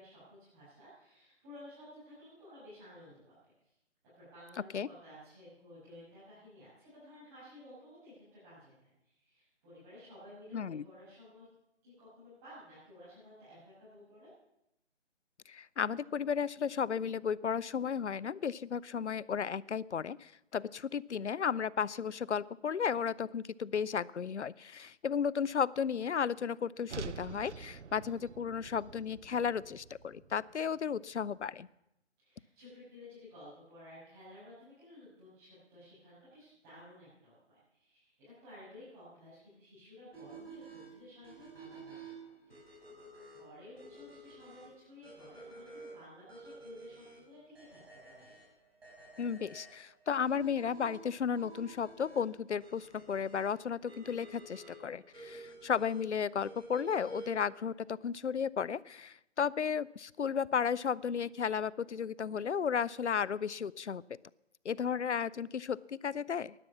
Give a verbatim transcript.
সহজ ভাষা। পুরনো শব্দ থাকলে কিন্তু ওরা বেশ আনন্দ পাবে। তারপর বাংলা ওকে। রূপকথা আছে, গো গোয়েন্দা কাহিনী আছে বা ধরেন হাসির গল্পও কিন্তু এক্ষেত্রে কাজে দেয়। পরিবারের সবাই মিলে হুম। বই পড়ার সময় কি কখনো পান? নাকি ওরা সাধারণত একা, একা বই পড়ে? আমাদের পরিবারে আসলে সবাই মিলে বই পড়ার সময় হয় না। বেশিরভাগ সময় ওরা একাই পড়ে। তবে ছুটির দিনে আমরা পাশে বসে গল্প পড়লে ওরা তখন কিন্তু বেশ আগ্রহী হয় এবং নতুন শব্দ নিয়ে আলোচনা করতেও সুবিধা হয়। মাঝে, মাঝে পুরনো শব্দ নিয়ে খেলারও চেষ্টা করি। তাতে ওদের উৎসাহ বাড়ে। ছুটির দিনে যদি গল্প পড়ার, খেলার মাধ্যমে কিন্তু নতুন শব্দ শেখানোটা বেশ দারুণ একটা উপায়। এটা পারিবারিক অভ্যাস, কিন্তু শিশুরা বড় হলে বন্ধুদের সঙ্গে কিন্তু ভাগাভাগি হয়। ঘরের উৎসাহ যদি সমাজে ছড়িয়ে পড়ে, তাহলে কিন্তু বাংলা ভাষায় পরিবেশ শব্দগুলো টিকে থাকে একাধারে। হুম, বেশ। তো আমার মেয়েরা বাড়িতে শোনা নতুন শব্দ বন্ধুদের প্রশ্ন করে বা রচনাতেও কিন্তু লেখার চেষ্টা করে। সবাই মিলে গল্প পড়লে ওদের আগ্রহটা তখন ছড়িয়ে পড়ে। তবে স্কুল বা পাড়ায় শব্দ নিয়ে খেলা বা প্রতিযোগিতা হলে ওরা আসলে আরো বেশি উৎসাহ পেত। এ ধরনের আয়োজন কি সত্যি কাজে দেয়?